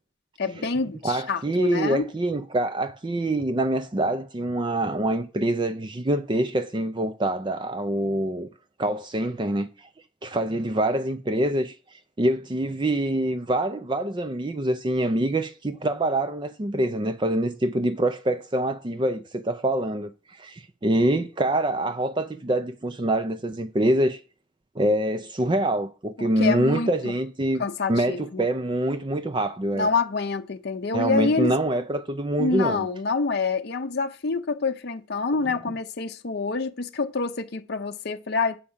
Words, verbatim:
É bem chato, Aqui, né? aqui, em, ca- aqui na minha cidade tinha uma, uma empresa gigantesca assim voltada ao call center, né? Que fazia de várias empresas e eu tive vários, vários amigos assim, e amigas que trabalharam nessa empresa, né? Fazendo esse tipo de prospecção ativa aí que você está falando. E, cara, a rotatividade de funcionários dessas empresas é surreal, porque Porque é muita muito gente mete o cansativo. pé muito, muito rápido. É. Não aguenta, entendeu? E aí Realmente eles não é para todo mundo, não. Não, não é. E é um desafio que eu estou enfrentando, né? Eu comecei isso hoje, por isso que eu trouxe aqui para você. Falei, ah,